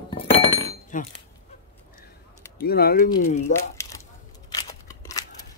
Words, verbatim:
자, 이건 알루미늄입니다.